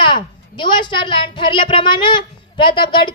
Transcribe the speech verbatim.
दिवस ठरला ठरल्याप्रमाणे प्रतापगड